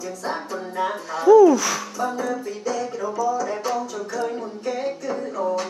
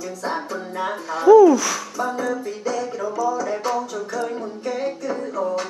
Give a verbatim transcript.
Whew.